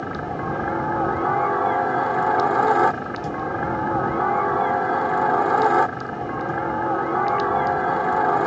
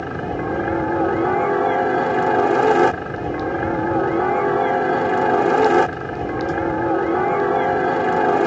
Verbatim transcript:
(no speech)